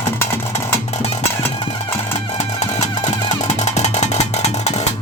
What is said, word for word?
(no speech)